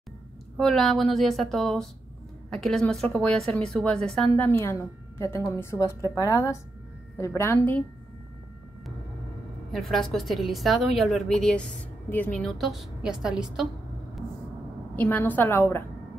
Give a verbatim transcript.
Hola, buenos días a todos. Aquí les muestro que voy a hacer mis uvas de San Damiano. Ya tengo mis uvas preparadas, el brandy, el frasco esterilizado, ya lo herví diez minutos, ya está listo. Y manos a la obra.